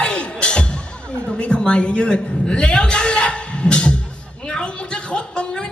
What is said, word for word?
นี่ตรงนี้ทำไมอย่ายืดเลี้ยวยันเล็บเงามึงจะคบมึง